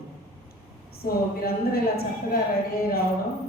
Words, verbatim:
so మీరందరూ ఇలా చక్కగా రెడీ అయి రావడం